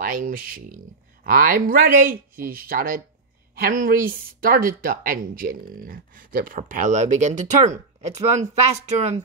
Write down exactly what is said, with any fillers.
flying machine. I'm ready, he shouted. Henry started the engine. The propeller began to turn. It spun faster and